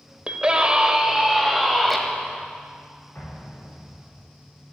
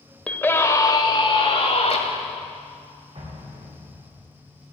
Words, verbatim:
(no speech)